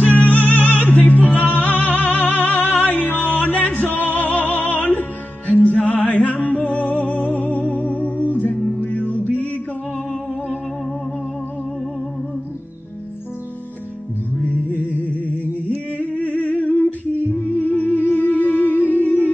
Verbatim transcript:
Soon they fly on and on, and I am old and will be gone. Bring